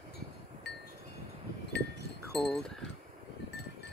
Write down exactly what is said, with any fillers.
Cold.